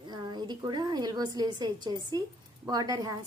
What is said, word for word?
ఇది కూడా elbow sleeves ఇచ్చేసి బార్డర్ హ్యాండ్స్